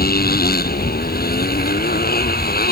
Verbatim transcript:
(no speech)